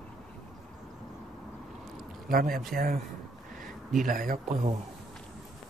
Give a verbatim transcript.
Lát nữa em sẽ đi lại góc quay hồ.